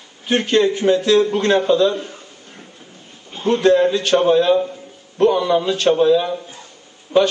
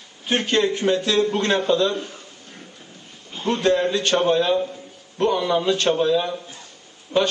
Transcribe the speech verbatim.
Türkiye hükümeti bugüne kadar bu değerli çabaya, bu anlamlı çabaya